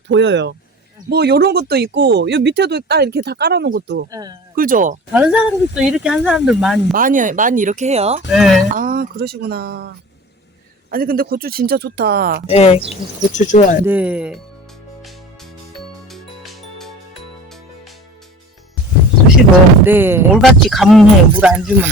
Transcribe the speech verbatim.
보여요. 뭐 요런 것도 있고 요 밑에도 딱 이렇게 다 깔아놓은 것도 네. 그죠? 다른 사람들도 이렇게 한 사람들 많이 많이 많이 이렇게 해요? 네. 아 그러시구나. 아니 근데 고추 진짜 좋다. 네 고추 좋아요. 네. 수시로 네. 올같이 가뭄해 물 안 주면